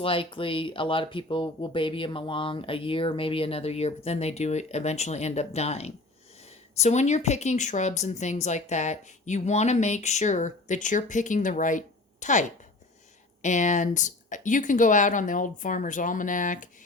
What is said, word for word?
likely a lot of people will baby them along a year, maybe another year, but then they do eventually end up dying. So when you're picking shrubs and things like that, you want to make sure that you're picking the right type. And you can go out on the Old Farmer's Almanac